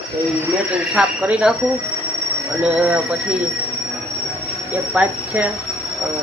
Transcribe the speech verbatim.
એ metal સાફ કરી નાખું અને પછી એક પાઇપ છે